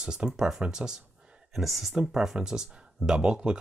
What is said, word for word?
System Preferences. In the System Preferences, double click